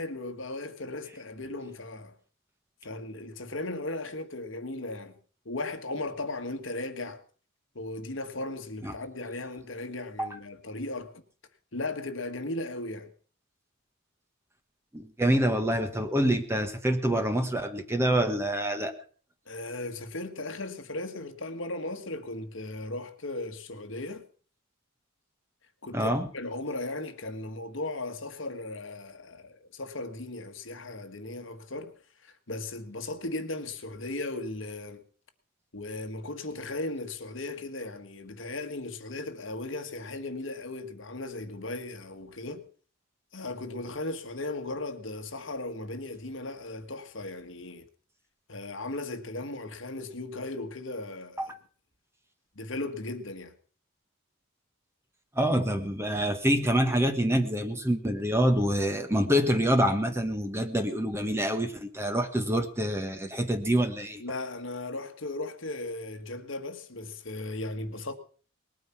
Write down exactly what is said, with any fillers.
حلو، ببقى واقف في الريست اقابلهم. ف فالسفرية من اولها لاخرها بتبقى جميلة يعني. وواحد عمر طبعا وانت راجع، ودينا فارمز اللي بتعدي عليها وانت راجع من طريقك، لا بتبقى جميلة قوي يعني. جميلة والله. بس طب قول لي، انت سافرت بره مصر قبل كده ولا لا؟ آه سافرت، اخر سفرية سافرتها لمرة مصر كنت آه، رحت السعودية. كنت رايح اه. العمرة يعني، كان موضوع سفر آه، سفر ديني أو سياحة دينية أكتر. بس اتبسطت جدا في السعودية وال... وما كنتش متخيل إن السعودية كده يعني. بيتهيألي إن السعودية تبقى وجهة سياحية جميلة قوي، تبقى عاملة زي دبي أو كده. آه، كنت متخيل السعودية مجرد صحراء ومباني قديمة، لا آه، تحفة يعني. آه، عاملة زي التجمع الخامس نيو كايرو كده، ديفلوبد جدا يعني. اه، طب آه، في كمان حاجات هناك زي موسم الرياض ومنطقة الرياض عامة وجدة بيقولوا جميلة قوي، فانت رحت زرت آه، الحتت دي ولا ايه؟ لا انا رحت رحت جدة بس بس يعني اتبسطت